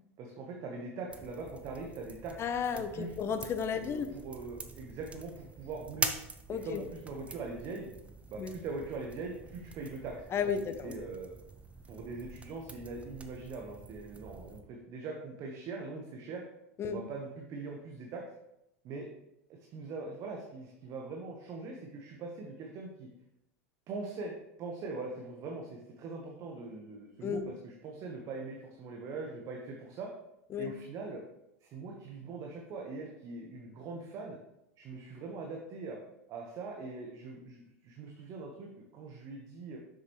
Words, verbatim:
Parce qu'en fait, tu avais des taxes là-bas, quand tu arrives, tu as des taxes. Ah, ok, pour rentrer dans la ville pour, euh, exactement, pour pouvoir rouler. Ok. Comme en plus ma voiture elle est vieille, bah, oui. plus ta voiture elle est vieille, plus tu payes de taxes. Ah oui, d'accord. Et, euh, pour des étudiants, c'est inimaginable. Hein. C'est, non, on paye, déjà qu'on paye cher, et donc c'est cher, mm. on ne va pas non plus payer en plus des taxes. Mais ce qui, nous a, voilà, ce qui, ce qui va vraiment changer, c'est que je suis passé de quelqu'un qui pensait, pensait, voilà, c'est vraiment, c'est, c'est très important de, de ce mot, mm. parce que je pensais ne pas aimer forcément les voyages, ne pas être fait pour ça. Oui. Et au final, c'est moi qui lui demande à chaque fois. Et elle, qui est une grande fan, je me suis vraiment adapté à, à ça. Et je, je, je me souviens d'un truc, quand je lui ai dit,